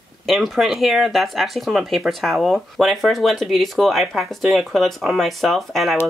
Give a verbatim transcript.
imprint here. That's actually from a paper towel. When I first went to beauty school, I practiced doing acrylics on myself and I was